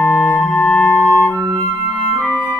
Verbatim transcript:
(no speech)